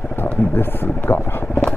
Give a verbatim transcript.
なんですが、